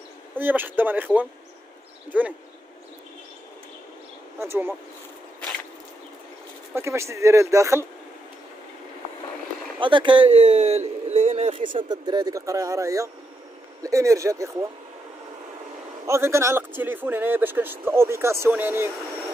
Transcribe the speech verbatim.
هذه باش خدامه الاخوان فهمتوني. هانتوما كيفاش تديرها لداخل. هذاك الانرخيسان تاع الدراري ديك القرايه راه هي الانرجات اخوان. فين كنعلق التليفون هنايا باش كنشد الابليكاسيون يعني